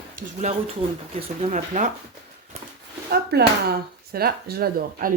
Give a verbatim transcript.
Je vous la retourne pour qu'elle soit bien à plat. Hop là, celle-là, je l'adore. Allez.